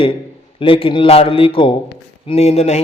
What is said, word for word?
लेकिन लाडली को नींद नहीं